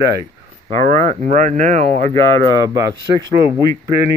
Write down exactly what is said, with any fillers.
day. All right, and right now I got uh, about six little wheat pennies.